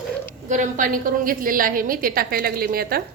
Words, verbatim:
गरम पाणी करून घेतलेलं आहे मी, ते टाकायला लागले मी आता.